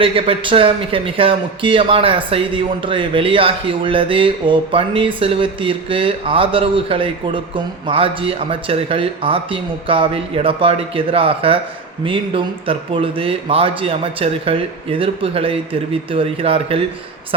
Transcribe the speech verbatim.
கிடைக்கப்பெற்ற மிக மிக முக்கியமான செய்தி ஒன்று வெளியாகி உள்ளது. ஓ பன்னீர்செல்வத்திற்கு ஆதரவுகளை கொடுக்கும் மாஜி அமைச்சர்கள் அதிமுகவில் எடப்பாடிக்கு எதிராக மீண்டும் தற்பொழுது மாஜி அமைச்சர்கள் எதிர்ப்புகளை தெரிவித்து வருகிறார்கள்.